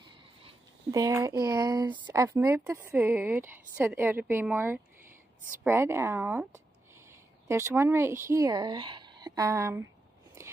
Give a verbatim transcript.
There is, I've moved the food so that it would be more spread out. There's one right here. Um,